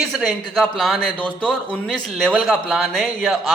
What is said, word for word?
इस रैंक का प्लान है दोस्तों और उन्नीस लेवल का प्लान है। यह